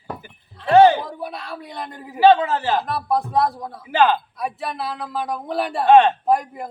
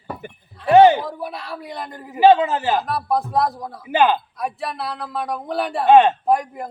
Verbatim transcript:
ஒரு கோணம் ஆம்பளைலான்னு இருக்குது. என்ன கோணம் அது? அதான் ஃபர்ஸ்ட் கிளாஸ் கோணம். என்ன அச்சா நானும் மாடம் உங்களாண்ட பைப்